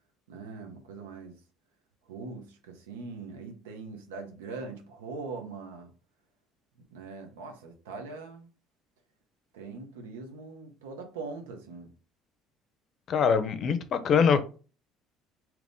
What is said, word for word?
né? Uma coisa mais rústica, assim. Aí tem cidades grandes, tipo Roma, né? Nossa, a Itália tem turismo em toda ponta, assim. Cara, muito bacana.